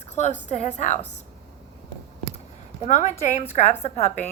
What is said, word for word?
close to his house. The moment James grabs the puppy,